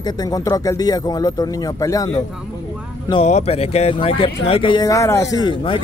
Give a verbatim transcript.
que te encontró aquel día con el otro niño peleando. No, pero es que no hay que, no hay que llegar así, no hay que